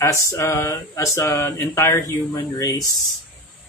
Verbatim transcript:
as uh, as an entire human race,